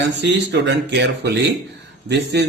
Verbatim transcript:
See student carefully. This is